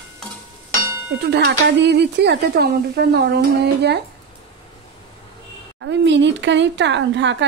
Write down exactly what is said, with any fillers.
একটু ঢাকা দিয়ে দিচ্ছি যাতে টমেটোটা নরম হয়ে যায়। আমি মিনিট খানিক ঢাকা